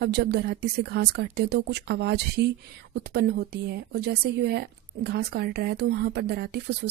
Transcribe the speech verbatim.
अब जब दराती से घास काटते हैं तो कुछ आवाज़ ही उत्पन्न होती है, और जैसे ही वह घास काट रहा है तो वहाँ पर दराती फुसफुस